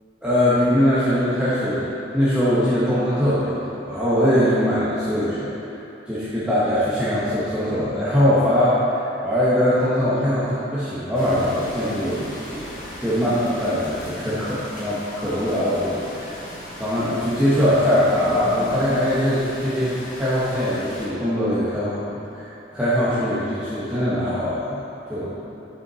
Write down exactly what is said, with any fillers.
呃，平面的时候就开始，那时候我记得工资特别多，然后我也就买了个 Switch，就去跟大家去线上搜搜索，然后我发玩一个东西，我看我说不行，我玩不了，就是就慢呃就是可让可能的我刚刚去接触了塞尔达，我发现哎这这些开放世界游戏，动作类的开放开放式的游戏是真的蛮好玩的，就。